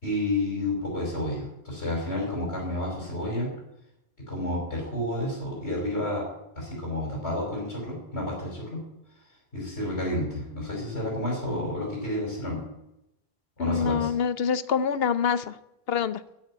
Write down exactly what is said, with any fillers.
y un poco de cebolla. Entonces al final como carne abajo, cebolla, y como el jugo de eso, y arriba así como tapado con el choclo, una pasta de choclo, y se sirve caliente. No sé si será como eso o lo que quería decir o no, o no sé cuál No, es. nosotros es como una masa redonda.